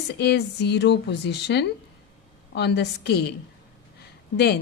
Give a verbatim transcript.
is zero position on the scale. Then